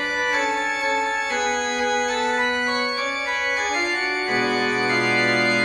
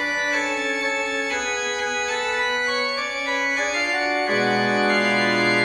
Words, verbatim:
(no speech)